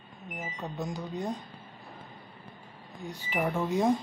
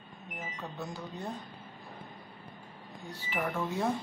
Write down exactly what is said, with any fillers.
ये आपका बंद हो गया, ये स्टार्ट हो गया।